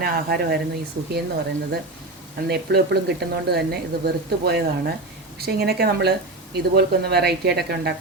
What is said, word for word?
ആഹാരമായിരുന്നു ഈ സുഹി എന്ന് പറയുന്നത്. അന്ന് എപ്പോഴും എപ്പോഴും കിട്ടുന്നതുകൊണ്ട് തന്നെ ഇത് വെറുത്തു പോയതാണ്. പക്ഷേ ഇങ്ങനെയൊക്കെ നമ്മൾ ഇതുപോലൊക്കെ ഒന്ന് വെറൈറ്റി ആയിട്ടൊക്കെ ഉണ്ടാക്കും.